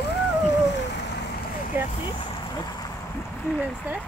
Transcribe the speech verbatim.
Gratis. Hur känns det?